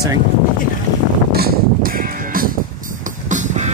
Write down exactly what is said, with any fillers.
Saying.